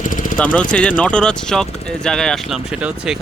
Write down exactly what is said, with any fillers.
তো আমরা হচ্ছে এই যে নটরাজ চক জায়গায় আসলাম, সেটা হচ্ছে